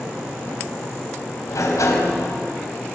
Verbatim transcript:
(no speech)